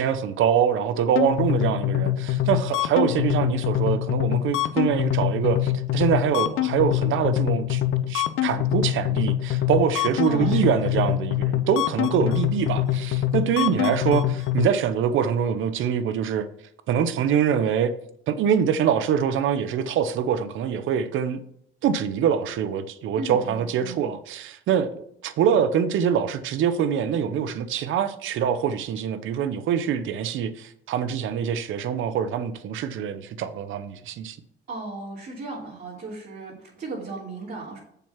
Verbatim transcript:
也很高，然后德高望重的这样一个人。但还还有一些，就像你所说的，可能我们更更愿意找一个，他现在还有还有很大的这种产出潜力，包括学术这个意愿的这样的一个人，都可能各有利弊吧。那对于你来说，你在选择的过程中有没有经历过，就是可能曾经认为，因为你在选老师的时候，相当于也是个套词的过程，可能也会跟不止一个老师有过有过交谈和接触了。那除了跟这些老师直接会面，那有没有什么其他渠道获取信息呢？比如说你会去联系他们之前的一些学生吗？或者他们同事之类的，去找到他们的一些信息？哦，是这样的哈，就是这个比较敏感啊，